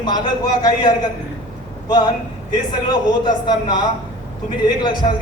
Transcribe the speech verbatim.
मालक व्हा, काही हरकत नाही, पण हे सगळं होत असताना तुम्ही एक लक्षात